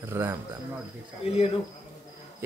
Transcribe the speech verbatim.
Ram Ram.